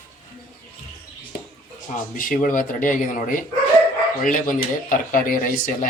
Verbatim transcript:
ಹಾಂ ಬಿಸಿಬೇಳೆ ಭಾತ್ ರೆಡಿ ಆಗಿದೆ ನೋಡಿ, ಒಳ್ಳೆ ಬಂದಿದೆ. ತರಕಾರಿ ರೈಸ್ ಎಲ್ಲ